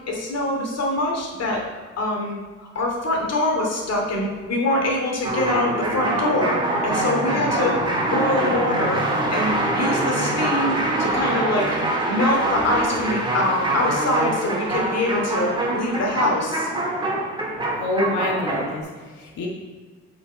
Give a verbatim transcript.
It snowed so much that um, our front door was stuck and we weren't able to get out of the front door. And so we had to boil water and use the steam to kind of like melt the ice from the um, outside so we could be able to leave the house. Oh my goodness. Y